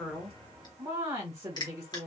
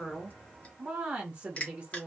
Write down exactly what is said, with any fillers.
turtle. Come on, said the biggest little